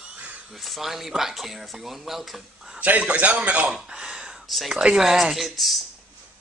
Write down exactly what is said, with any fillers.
We're finally back here, everyone. Welcome. Shane's got his helmet on. Safe to kids.